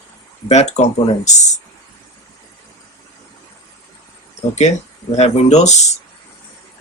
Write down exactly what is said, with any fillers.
bad components. Okay, we have Windows,